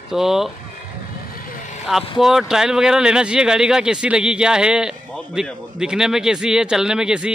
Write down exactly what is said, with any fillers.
तो आपको ट्रायल वगैरह लेना चाहिए गाड़ी का, कैसी लगी क्या है, दिख, दिखने में कैसी है, चलने में कैसी है।